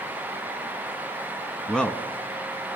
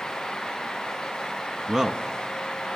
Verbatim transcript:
Well,